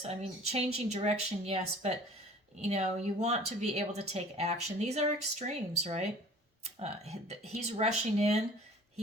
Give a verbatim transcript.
I mean, changing direction, yes, but, you know, you want to be able to take action. These are extremes, right? Uh, he's rushing in.